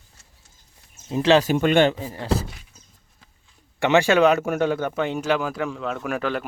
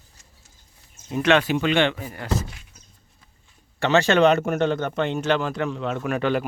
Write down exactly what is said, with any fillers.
ఇంట్లో సింపుల్గా కమర్షియల్ వాడుకునే వాళ్ళకి తప్ప ఇంట్లో మాత్రం వాడుకునే వాళ్ళకి